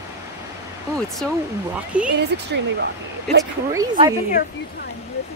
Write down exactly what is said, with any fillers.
Oh, it's so rocky. It is extremely rocky. It's like, crazy. I've been here a few times.